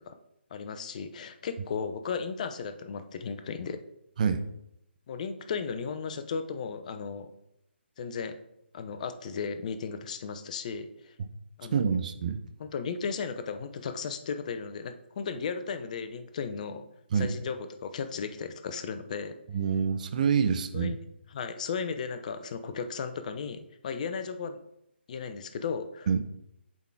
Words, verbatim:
がありますし、結構僕はインターン生だったら待ってリンクトインで。はい。もうリンクトインの日本の社長とも、あの、全然、あの、会っててミーティングとしてましたし、あそうなんでの、すね。本当にリンクトイン社員の方は本当にたくさん知ってる方いるので、なんか本当にリアルタイムでリンクトインの最はい。新情報とかをキャッチできたりとかするので、もう、それはいいですね。そういう意味、はい、そういう意味でなんかその顧客さんとかに、まあ言えない情報は言えないんですけど、はい。